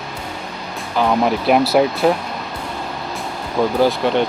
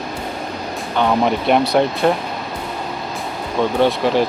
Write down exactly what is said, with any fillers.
આ અમારી camp site છે. કોઈ બ્રશ કરે